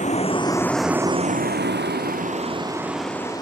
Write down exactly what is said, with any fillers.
(no speech)